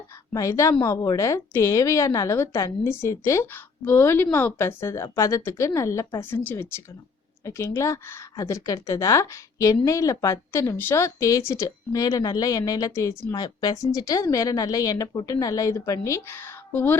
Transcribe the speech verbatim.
மைதா மாவோட தேவையான அளவு தண்ணி சேர்த்து போலி மாவு பச பதத்துக்கு நல்லா பிசைஞ்சு வச்சுக்கணும். ஓகேங்களா? அதற்கு அடுத்ததாக எண்ணெயில் பத்து நிமிஷம் தேய்ச்சிட்டு மேலே நல்லா எண்ணெயில் தேய்ச்சி ம பிசைஞ்சிட்டு அது மேலே நல்லா எண்ணெய் போட்டு நல்லா இது பண்ணி ஊற